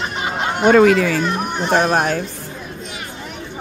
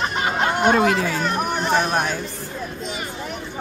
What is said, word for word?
What are we doing with our lives?